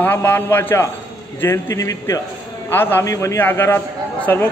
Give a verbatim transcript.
महामानवाच्या जयंतीनिमित्त आज आम्ही वनी आगारात सर्व